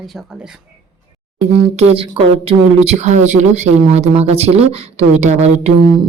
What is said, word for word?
সকালের সেদিনকের কয়েকটু লুচি খাওয়া হয়েছিল, সেই ময়দা মাখা ছিল, তো এটা আবার একটু